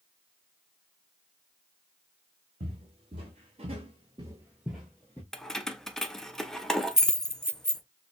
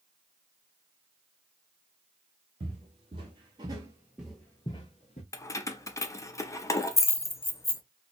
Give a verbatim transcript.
(no speech)